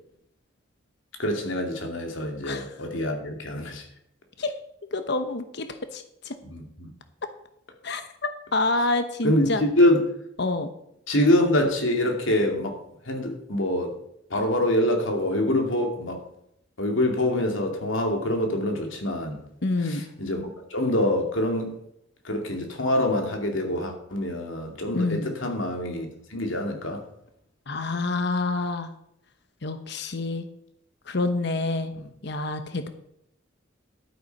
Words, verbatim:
그렇지. 내가 이제 전화해서 이제 "어디야?" 이렇게 하는 거지. 이거 너무 웃기다 진짜. 음음. 아 그러면 진짜. 지금 어. 지금같이 이렇게 막 핸드 뭐 바로바로 연락하고 얼굴을 보 막 얼굴 보면서 통화하고 그런 것도 물론 좋지만 음. 이제 뭔가 좀 더 그런 그렇게 이제 통화로만 하게 되고 하면 좀 더 음. 애틋한 마음이 생기지 않을까? 아. 역시 그렇네. 음. 야 대단